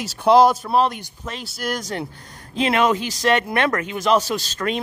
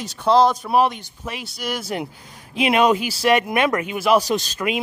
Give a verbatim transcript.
these calls from all these places. And, you know, he said, remember, he was also streaming